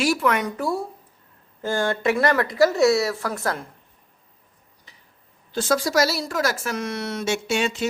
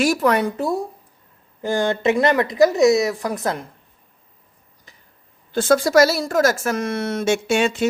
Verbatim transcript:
three point two trigonometrical function. तो सबसे पहले इंट्रोडक्शन देखते हैं थ्री